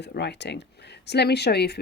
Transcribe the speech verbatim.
writing. So let me show you.